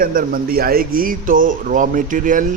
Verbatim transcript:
अंदर मंदी आएगी तो रॉ मटेरियल